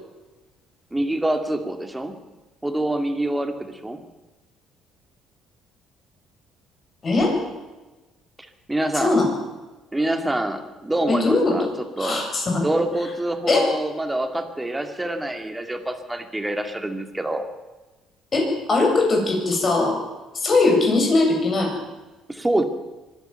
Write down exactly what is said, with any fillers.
右側通行でしょ。歩道は右を歩くでしょ。え？皆さん、皆さん、どう思いますか？ちょっと、道路交通法をまだ分かっていらっしゃらないラジオパーソナリティがいらっしゃるんですけど。え、歩くときってさ、左右気にしないといけないの？そう